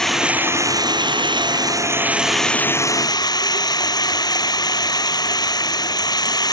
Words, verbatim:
(no speech)